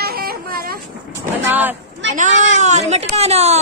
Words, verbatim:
है हमारा अनार अनार मटका अनार।